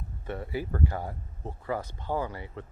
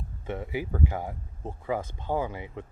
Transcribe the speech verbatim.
the apricot will cross-pollinate with